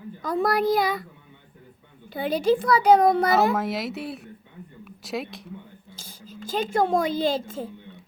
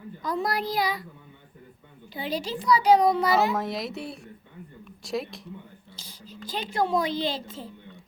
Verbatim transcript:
Almanya. Söyledin zaten onları. Almanya'yı değil. Çek. Çek Cumhuriyeti.